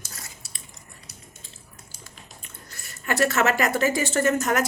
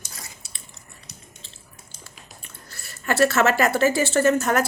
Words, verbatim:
আজকে খাবারটা এতটাই টেস্ট হয়েছে আমি থালা